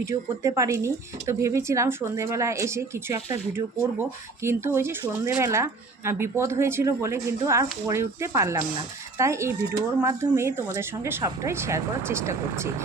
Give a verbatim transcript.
Video করতে পারিনি। তো ভেবেছিলাম সন্ধেবেলা এসে কিছু একটা ভিডিও করব, কিন্তু ওই যে সন্ধেবেলা বিপদ হয়েছিল বলে কিন্তু আর করে উঠতে পারলাম না। তাই এই ভিডিওর মাধ্যমে তোমাদের সঙ্গে সবটাই শেয়ার করার চেষ্টা করছি।